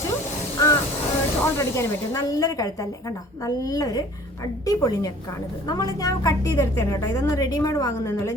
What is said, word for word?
Already അടിക്കാൻ പറ്റും. നല്ലൊരു കഴുത്തല്ലേ, കണ്ടോ, നല്ലൊരു അടിപൊളി നെക്കാണിത്. നമ്മൾ ഞാൻ കട്ട് ചെയ്തെടുത്തതാണ് കേട്ടോ, ഇതൊന്നും റെഡിമെയ്ഡ് വാങ്ങുന്നൊന്നുമില്ല.